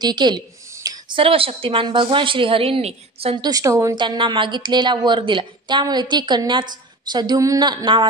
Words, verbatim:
स्तुती केली. सर्व शक्तिमान भगवान श्रीहरींनी संतुष्ट होऊन त्यांना मागितलेला वर दिला. त्यामुळे ती कन्याच सद्युम्न नावाची